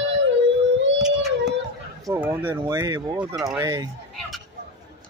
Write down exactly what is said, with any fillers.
Fogón de nuevo, otra vez.